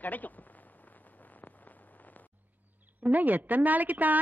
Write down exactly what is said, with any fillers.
கிடைக்கும். இன்னும் எத்தனை நாளைக்கு தான்